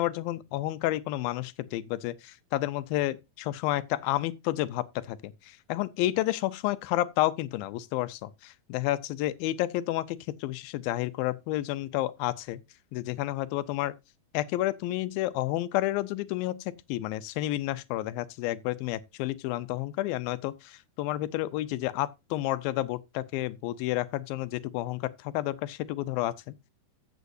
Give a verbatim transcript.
আবার যখন অহংকারী কোনো মানুষকে দেখবা যে তাদের মধ্যে সবসময় একটা আমিত্ব যে ভাবটা থাকে, এখন এইটা যে সবসময় খারাপ তাও কিন্তু না, বুঝতে পারছো? দেখা যাচ্ছে যে এইটাকে তোমাকে ক্ষেত্র বিশেষে জাহির করার প্রয়োজনটাও আছে, যে যেখানে হয়তোবা তোমার একেবারে তুমি যে অহংকারেরও যদি তুমি হচ্ছে একটা কি মানে শ্রেণীবিন্যাস করো, দেখা যাচ্ছে যে একবারে তুমি অ্যাকচুয়ালি চূড়ান্ত অহংকারী, আর নয়তো তোমার ভেতরে ওই যে যে আত্মমর্যাদা বোধটাকে বজিয়ে রাখার জন্য যেটুকু অহংকার থাকা দরকার সেটুকু ধরো আছে।